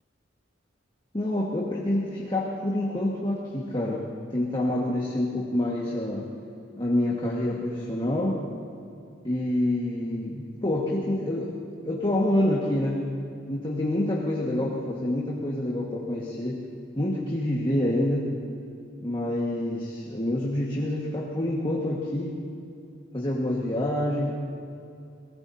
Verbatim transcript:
Não, eu eu pretendo ficar por enquanto aqui, cara. Tentar amadurecer um pouco mais a, a minha carreira profissional. E, pô, aqui tem, eu, eu tô há um ano aqui, né? Então tem muita coisa legal para fazer, muita coisa legal para conhecer, muito que viver ainda. Mas meus objetivos é ficar por enquanto aqui, fazer algumas viagens.